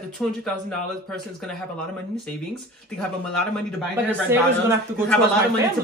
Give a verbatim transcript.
The two hundred thousand dollars person is going to have a lot of money in savings. They have a lot of money to buy their red bottoms. They have a lot of money to